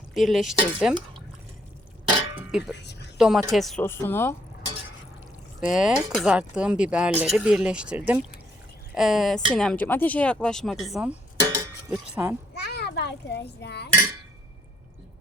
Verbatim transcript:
birleştirdim. Bir domates sosunu ve kızarttığım biberleri birleştirdim. Ee, Sinemciğim ateşe yaklaşma kızım. Lütfen. Merhaba arkadaşlar.